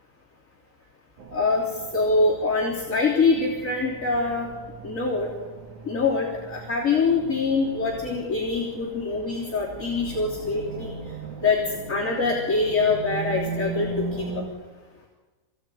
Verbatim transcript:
Uh, so, on slightly different uh, note, note, have you been watching any good movies or T V shows lately? That's another area where I struggle to keep up.